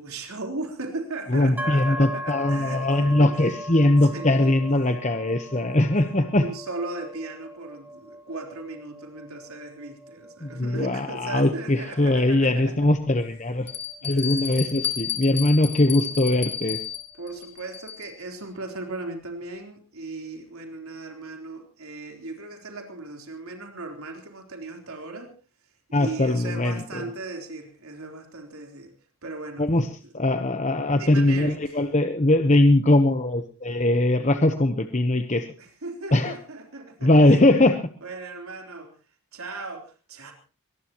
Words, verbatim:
show. Rompiendo todo, enloqueciendo, perdiendo la cabeza. Un solo de piano por cuatro minutos mientras se desviste. O sea, wow, qué joya, necesitamos terminar alguna vez así. Mi hermano, qué gusto verte. Por supuesto que es un placer para mí también. Y bueno, nada, hermano. Eh, yo creo que esta es la conversación menos normal que hemos tenido hasta ahora. Hasta el momento. Eso es bastante decir. Eso es bastante decir. Pero bueno. Vamos a, a, a terminar igual de, de, de incómodos, de rajas con pepino y queso. Vale. Bueno, hermano. Chao. Chao.